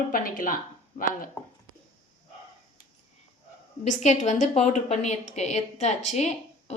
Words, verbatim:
பண்ணிக்கலாம் வாங்க. பிஸ்கெட் வந்து பவுட்ரு பண்ணி எடுத்து எடுத்தாச்சு.